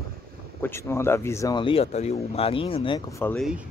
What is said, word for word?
Continuando a visão ali, ó, tá ali o marinho, né, que eu falei.